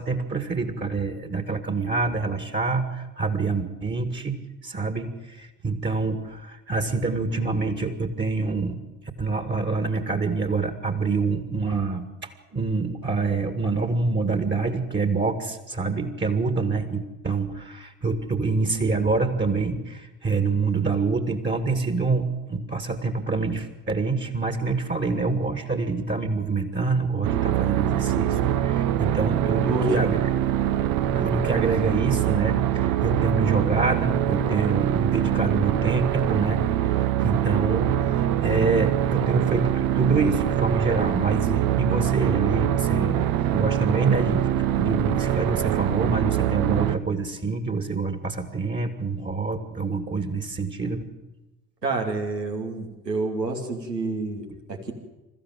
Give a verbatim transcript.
tempo preferido, cara, é dar aquela caminhada, relaxar, abrir a mente, sabe? Então, assim também ultimamente eu, eu tenho lá, lá- lá na minha academia agora abriu uma um, ah, é, uma nova modalidade que é boxe, sabe? Que é luta, né? Então, eu, eu iniciei agora também é, no mundo da luta, então tem sido um, um passatempo para mim diferente, mas que nem eu te falei, né? Eu gosto ali de estar me movimentando, gosto de estar fazendo exercício, então tudo que, ag- tudo que agrega isso, né? Eu tenho me jogado, eu tenho dedicado meu tempo, né? Então, é, eu tenho feito tudo isso de forma geral, mas e, e você, e você gosta também, né, de, de, de bicicleta, você falou, mas você tem alguma outra coisa assim que você gosta de passar tempo, um hobby, alguma coisa nesse sentido? Cara, eu, eu gosto de. Aqui